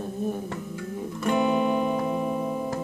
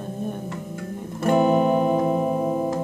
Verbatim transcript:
(no speech)